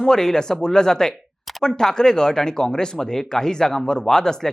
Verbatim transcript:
समोर येईल असं बोललं जात आहे. पण ठाकरे गट आणि काँग्रेसमध्ये काही जागांवर वाद असल्याचे